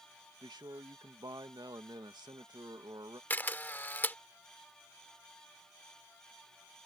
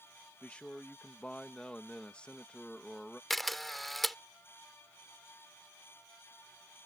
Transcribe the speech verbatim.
Be sure you can buy now and then a senator or a